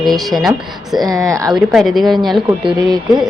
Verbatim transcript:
പ്രവേശനം ഒരു പരിധി കഴിഞ്ഞാൽ കൊട്ടിയൂരിലേക്ക്